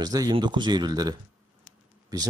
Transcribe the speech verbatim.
yirmi dokuz Eylül'leri bizim